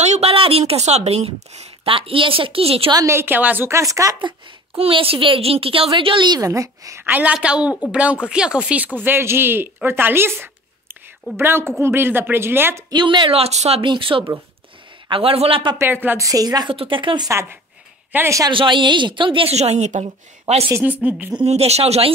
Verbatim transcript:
E o bailarino, que é sobrinho, tá? E esse aqui, gente, eu amei, que é o azul cascata, com esse verdinho aqui, que é o verde oliva, né? Aí lá tá o, o branco aqui, ó, que eu fiz com o verde hortaliça, o branco com o brilho da predileto e o merlote sobrinho que sobrou. Agora eu vou lá pra perto lá dos seis, lá que eu tô até cansada. Já deixaram o joinha aí, gente? Então deixa o joinha aí, Palu. Olha, vocês não, não deixaram o joinha.